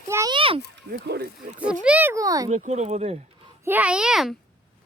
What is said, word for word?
Here I am. Record it. Record. It's a big one. Record over there. Here I am.